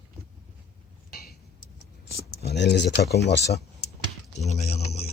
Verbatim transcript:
Yani elinizde takım varsa dinleme yanılmayın.